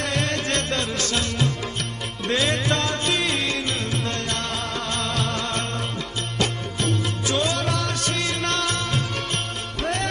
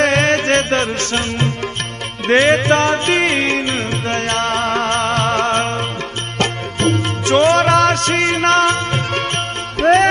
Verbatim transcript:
जे दर्शन देता दीन दयाल चौरासी ना